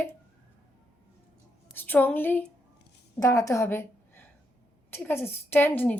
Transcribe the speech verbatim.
strongly দাঁড়াতে হবে, ঠিক আছে, স্ট্যান্ড নিতে